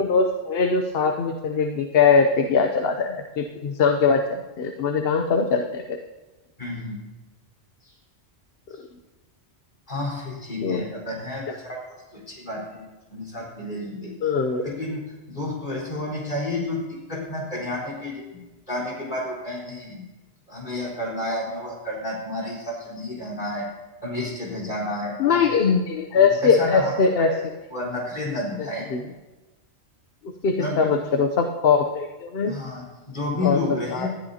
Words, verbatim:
दोस्त हैं जो साथ में चले ठीक है ठीक है चला जाए ट्रिप एग्जाम के बाद चलते हैं तो मैंने कहा चलो चलते हैं फिर। हाँ, फिर ठीक है, तो अगर हैं आपके साथ दोस्त तो अच्छी बात है, उनके साथ मिले जुले। लेकिन दोस्त तो ऐसे होने चाहिए जो दिक्कत ना करे, आने के जाने के बाद वो कहें नहीं हमें यह करना है, हमें वह करना है, तुम्हारे हिसाब से नहीं रहना है, हमें इस जगह जाना है, नहीं ऐसे ऐसा ना हो, ऐसे ऐसे वह नखरे न दिखाए। ऐसे उसकी चिंता हाँ, मत करो, सब कोऑपरेटिव है हाँ, जो भी और लोग सब रहे साथ